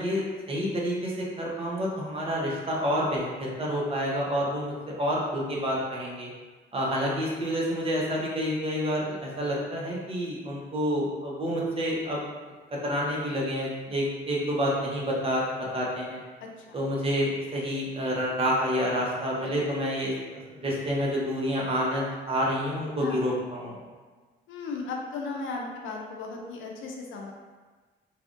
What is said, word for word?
ये सही तरीके से कर पाऊँगा तो हमारा रिश्ता और बेहतर हो पाएगा और वो मुझसे और खुल के बात कहेंगे। अ, हालाँकि इसकी वज़ह से मुझे ऐसा भी कई कई बार ऐसा लगता है कि उनको अ, वो मुझसे अब कतराने भी लगे हैं, एक एक दो बात नहीं बता बताते हैं। अच्छा। तो मुझे सही अ, राह या रास्ता मिले तो मैं ये रिश्ते में जो दूरियाँ आना आ रही हैं उनको भी हाँ। रोक पाऊँ। हुँ, अब तो ना मैं आपकी बात को बहुत ही अच्छे से समझ